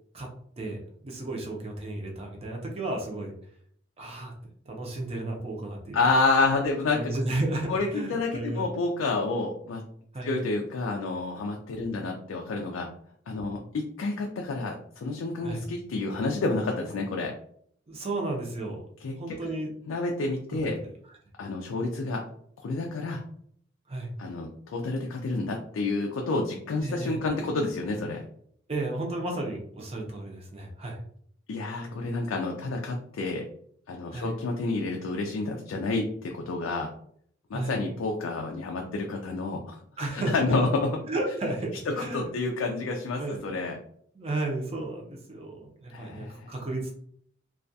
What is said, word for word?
買ってですごい証券を手に入れたみたいな時はすごいああ楽しんでるなポーカーっていうああ、でもなんか、こ感じでこれ聞いただけでもポーカーを、ま、はい。強いというか、あの、ハマってるんだなって分かるのが、あの、いっかい勝ったから、その瞬間が好はい。きっていう話でもなかったですね、これ。そうなんですよ。結局、ほんとに舐めてみて、運だけで。あの、勝率がこれだからはい。あの、トータルで勝てるんだっていうことを実感した瞬ええええ。間ってことですよね、それ。ええ、ほんとにまさにおっしゃる通りですね。はい。いや、これなんかあの、ただ勝って、あの、はい。賞金を手に入れると嬉しいんだじゃないってことが、まさはい。にポーカーにハマってる方の、あの、はい。一言っていう感じがします、はい。それ。はい、そうなんですよ。やっぱりね、かへえ。確率